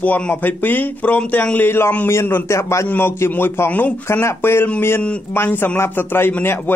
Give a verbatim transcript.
ปอนมาไพปีโปรมแตงเลยลอมเมียนรนเตะบันมอกจีมวยพองนุขณะเปลเมียนบันสำหรับสตรีมันเนี่ย